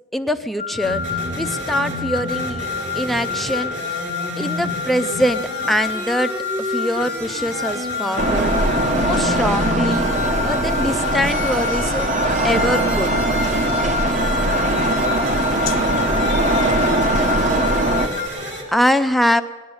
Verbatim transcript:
in the future. We start fearing inaction in the present, and that fear pushes us forward more strongly uh, than distant worries ever could. I have